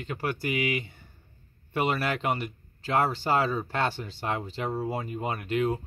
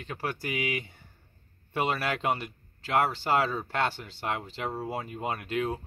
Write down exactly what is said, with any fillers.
You can put the filler neck on the driver's side or passenger side, whichever one you want to do.